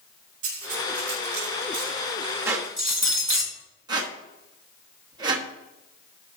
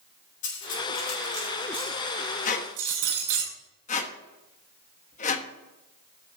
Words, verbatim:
(no speech)